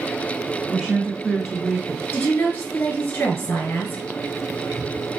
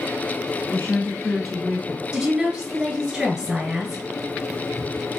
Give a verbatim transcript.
We shan't appear to wake it. Did you notice the lady's dress, I asked?